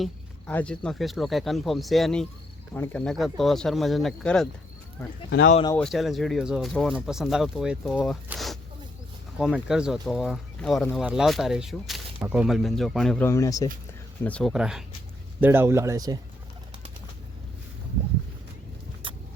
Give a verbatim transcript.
આ જીતનો ફેસલો કાંઈ કન્ફર્મ છે નહીં, કારણ કે નકર તો શર્માજનક કરત. અને આવો નવો ચેલેન્જ વિડીયો જો જોવાનો પસંદ આવતો હોય તો કોમેન્ટ કરજો, તો અવારનવાર લાવતા રહીશું. કોમલબેન જો પાણી ભરવા છે અને છોકરા દડા ઉલાળે છે.